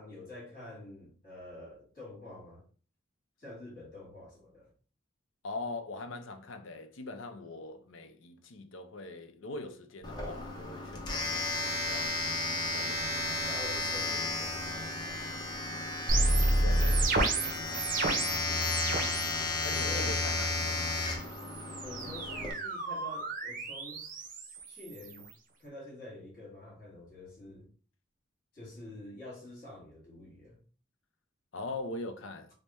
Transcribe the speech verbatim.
有在看呃动画吗？像日本动画什么的？哦，我还蛮常看的诶，基本上我每一季都会，如果有时间的话，就会选择看。去年看到现在有一个蛮好看的，我觉得是就是《药师少女的独语》啊。哦，我有看，